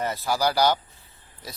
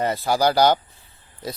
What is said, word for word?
সাদা ডাব, এর